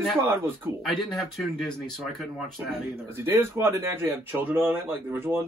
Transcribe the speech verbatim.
Data Squad was cool. I didn't have Toon Disney, so I couldn't watch that either. See, Data Squad didn't actually have children on it like the original one.